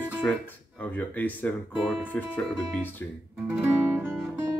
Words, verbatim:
fifth fret of your A seven chord, the fifth fret of the B string.